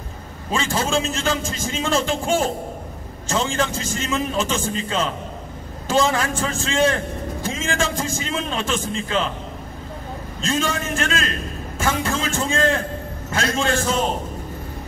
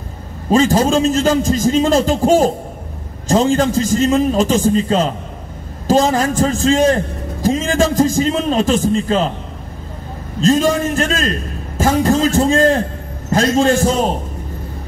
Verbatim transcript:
우리 더불어민주당 출신이면 어떻고 정의당 출신이면 어떻습니까? 또한 안철수의 국민의당 출신이면 어떻습니까? 유능한 인재를 당평을 통해 발굴해서